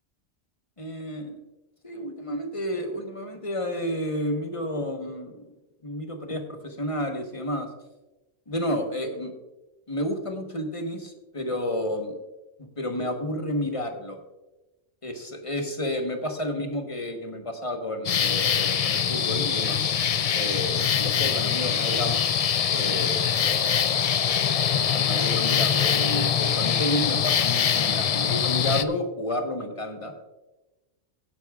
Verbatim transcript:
Eh, sí, últimamente, últimamente eh, miro, miro peleas profesionales y demás. De nuevo, eh, me gusta mucho el tenis, pero, pero me aburre mirarlo. Es, es, eh, me pasa lo mismo que, que me pasaba con, eh, con el fútbol y demás. Eh, lo sé, con amigos hablamos eh, cuando me aburro mirarlo. Y con el tenis me pasa muy similar. Me aburro mirarlo, jugarlo me encanta.